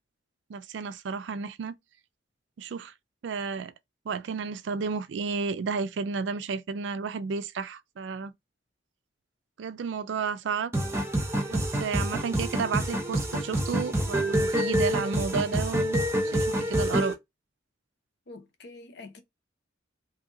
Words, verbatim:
نفسنا الصراحة إن إحنا نشوف آآ وقتنا نستخدمه في إيه، ده هيفيدنا، ده مش هيفيدنا، الواحد بيسرح، ف بجد الموضوع صعب، بس عامةً كده، كده هابعت لِك الpost اللي شُفته وفيه جدال على الموضوع ده وعشان تشوفي كده الآراء. أوكي، أكيد.